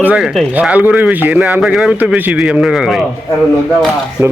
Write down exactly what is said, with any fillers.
শালগড়ি বেশি না আমরা গ্রামে তো বেশি দিই আপনারা